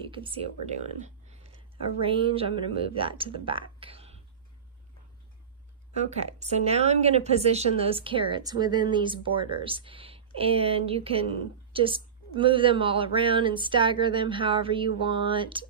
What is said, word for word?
You can see what we're doing. Arrange, I'm going to move that to the back. Okay, so now I'm going to position those carrots within these borders, and you can just move them all around and stagger them however you want.